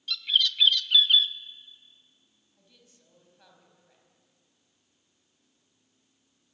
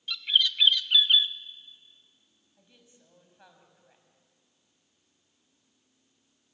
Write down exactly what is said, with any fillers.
I did so and found it correct.